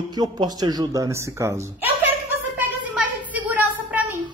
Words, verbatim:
O que eu posso te ajudar nesse caso? Eu quero que você pegue as imagens de segurança pra mim.